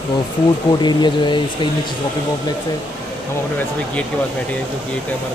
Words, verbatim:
तो food court area जो है इसका ही नीचे शॉपिंग कॉम्प्लेक्स है। हम अपने वैसे भी गेट के पास बैठे हैं, जो गेट है हमारा